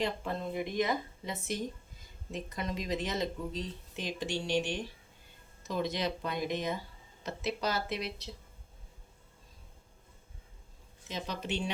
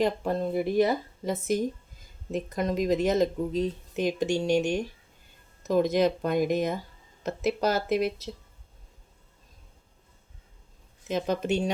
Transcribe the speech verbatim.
ਤੇ ਆਪਾਂ ਨੂੰ ਜਿਹੜੀ ਆ ਲੱਸੀ ਦੇਖਣ ਨੂੰ ਵੀ ਵਧੀਆ ਲੱਗੂਗੀ। ਤੇ ਪੁਦੀਨੇ ਦੇ ਥੋੜੇ ਜਿਹੇ ਆਪਾਂ ਜਿਹੜੇ ਆ ਪੱਤੇ ਪਾਤੇ ਵਿੱਚ ਤੇ ਆਪਾਂ ਪੁਦੀਨਾ